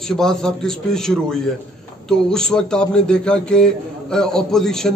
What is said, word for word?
शहबाज साहब की स्पीच शुरू हुई है तो उस वक्त आपने देखा कि अपोजिशन